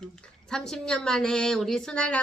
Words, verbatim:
삼십 년 만에 우리 순아랑